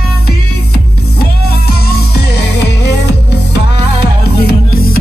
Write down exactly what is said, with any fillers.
(no speech)